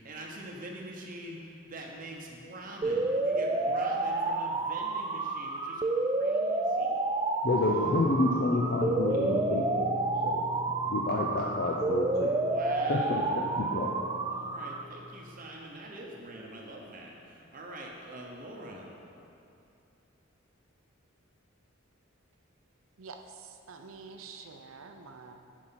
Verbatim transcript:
And I've seen a vending machine that makes ramen. You can get ramen from a vending machine, which is crazy. There's one hundred twenty-five million people, so divide that by forty. Wow. All right, thank you, Simon. That is random. I love that. All right, uh, Laura. Yes, let me share my